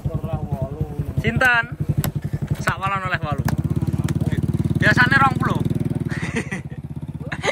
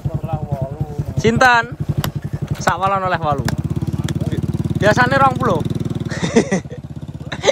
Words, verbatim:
Sinten? Sak walon oleh walu. Biasane rong puluh.